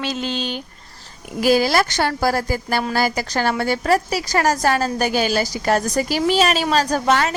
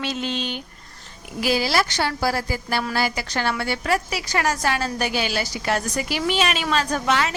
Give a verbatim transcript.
family, गेलेला क्षण परत येत नाही म्हणून त्या क्षणामध्ये प्रत्येक क्षणाचा आनंद घ्यायला शिका, जसं की मी आणि माझं बाळ